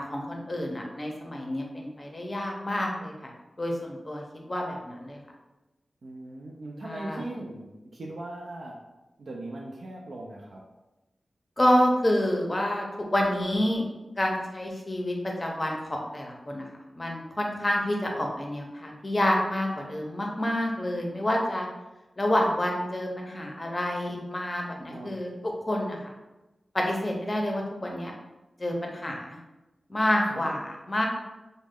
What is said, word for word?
ของคนอื่นน่ะในสมัยเนี้ยเป็นไปได้ยากมากเลยค่ะ โดยส่วนตัวคิดว่าแบบนั้นเลยค่ะ อืม อืม ทำไมพี่อา ถึงคิดว่าเดี๋ยวนี้มันแคบลงอะครับ? ก็คือว่าทุกวันนี้การใช้ชีวิตประจำวันของแต่ละคนน่ะค่ะ มันค่อนข้างที่จะออกไปแนวทางที่ยากมากกว่าเดิมมาก ๆ เลย ไม่ว่าจะระหว่างวันเจอปัญหาอะไรมาแบบเนี้ย คือทุกคนน่ะค่ะปฏิเสธไม่ได้เลยว่า ทุกวันเนี้ยเจอปัญหามากกว่า มาก